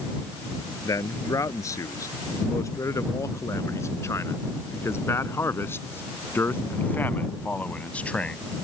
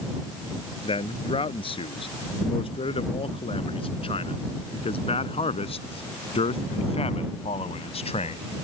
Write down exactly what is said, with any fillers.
Then drought ensues, the most dreaded of all calamities in China, because bad harvest, dearth, and famine follow in its train.